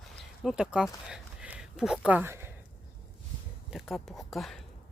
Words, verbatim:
Ну, така пухка. Така пухка.